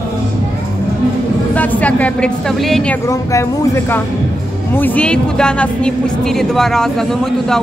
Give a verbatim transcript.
Куда всякое представление, громкая музыка. Музей, куда нас не пустили два раза, но мы туда